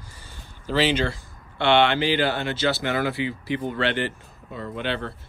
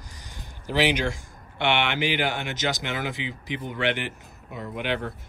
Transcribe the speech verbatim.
the Ranger. Uh, I made a, an adjustment. I don't know if you people read it or whatever,